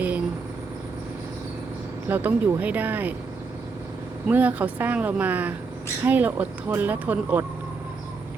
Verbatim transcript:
เองเราต้องอยู่ให้ได้เมื่อเขาสร้างเรามาให้เราอดทนและทนอด